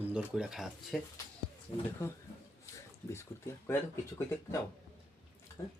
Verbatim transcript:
সুন্দর করে খাচ্ছে। দেখো বিস্কুট দিয়ে কয়ে দাও, কিছু কইতে চাও? হ্যাঁ